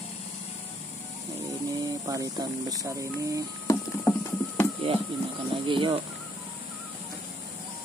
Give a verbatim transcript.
Ini paritan besar ini ya, gunakan lagi yuk.